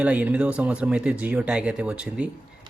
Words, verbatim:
వేల ఎనిమిదవ సంవత్సరం అయితే జియో ట్యాగ్ అయితే వచ్చింది.